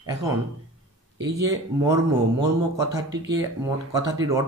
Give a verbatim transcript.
এখন এই যে মর্ম মর্ম কথাটিকে কথাটির